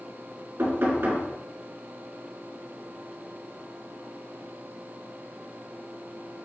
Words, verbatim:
(no speech)